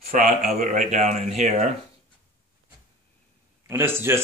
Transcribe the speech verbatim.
front of it right down in here. And this is just